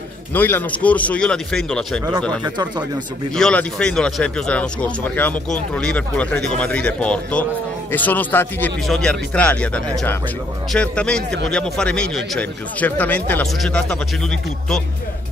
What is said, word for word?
Noi l'anno scorso, io la difendo la Champions dell'anno Io la difendo la Champions dell'anno scorso perché avevamo contro Liverpool, Atletico Madrid e Porto e sono stati gli episodi arbitrali a danneggiarci. Certamente vogliamo fare meglio in Champions, certamente la società sta facendo di tutto